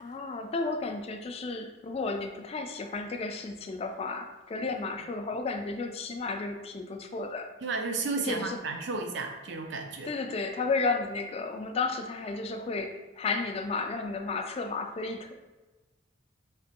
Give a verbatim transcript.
啊，但我感觉就是，如果你不太喜欢这个事情的话，就练马术的话，我感觉就骑马就挺不错的。起码就休闲嘛，感受一下这种感觉。对对对，它会让你那个，我们当时他还就是会喊你的马，让你的马侧马飞一腿。